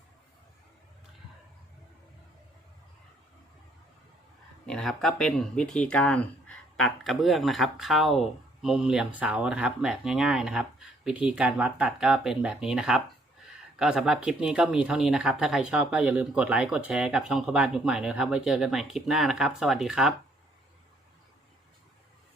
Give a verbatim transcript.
นี่นะครับก็เป็นวิธีการตัดกระเบื้องนะครับเข้ามุมเหลี่ยมเสานะครับแบบง่ายๆนะครับวิธีการวัดตัดก็เป็นแบบนี้นะครับก็สำหรับคลิปนี้ก็มีเท่านี้นะครับถ้าใครชอบก็อย่าลืมกดไลค์กดแชร์กับช่องพ่อบ้านยุคใหม่เลยครับไว้เจอกันใหม่คลิปหน้านะครับสวัสดีครับ